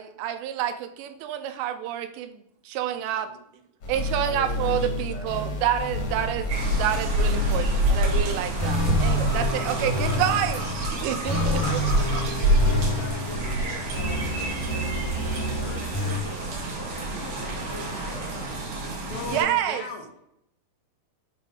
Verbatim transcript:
I really like you. Keep doing the hard work. Keep showing up and showing up for other people. That is that is that is really important, and I really like that. Anyway, that's it. Okay, keep going. Yes.